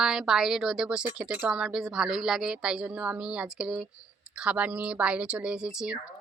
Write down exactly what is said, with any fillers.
বাইরে রোদে বসে খেতে তো আমার বেশ ভালোই লাগে, তাই জন্য আমি আজকের খাবার নিয়ে বাইরে চলে এসেছি।